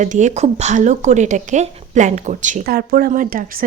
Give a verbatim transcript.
দিয়ে খুব ভালো করে এটাকে ব্লেন্ড করছি। তারপর আমার ডার্ক